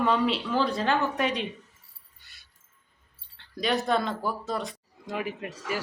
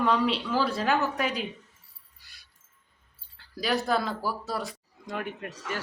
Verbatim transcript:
mummy ಮೂರು ಜನ ಹೋಗ್ತಾ ಇದ್ದೀವಿ ದೇವಸ್ಥಾನಕ್ಕೆ ಹೋಗಿ ತೋರಿಸ್ ನೋಡಿ ಫ್ರೆಂಡ್ಸ್ ದೇವಸ್ಥಾನ